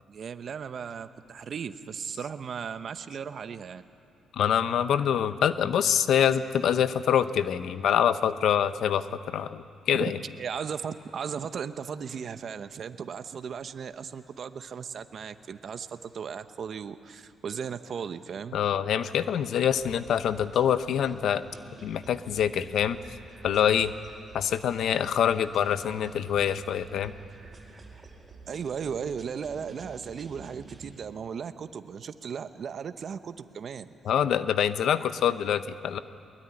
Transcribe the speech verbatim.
جامد. لا انا بقى كنت حريف، بس الصراحه ما ما عادش اللي يروح عليها يعني. ما انا ما برضو بص، هي بتبقى زي فترات كده يعني، بلعبها فترة تسيبها فترة كده يعني. هي عاوزه فتره، عاوزه فتره انت فاضي فيها فعلا، فاهم؟ تبقى قاعد فاضي بقى، عشان هي اصلا ممكن تقعد بالخمس ساعات معاك، فانت عاوز فتره تبقى قاعد فاضي و... وذهنك فاضي، فاهم؟ اه، هي مشكلتها بالنسبة لي بس ان انت عشان تتطور فيها انت محتاج تذاكر، فاهم؟ فاللي هو ايه، حسيتها ان هي خرجت بره سنة الهواية شوية، فاهم؟ ايوه ايوه ايوه، لا لا لا لا، اساليب ولا حاجات كتير، ده ما هو لها كتب، انا شفت، لا لا قريت لها كتب كمان. اه، ده ده بينزل لها كورسات دلوقتي، فلا.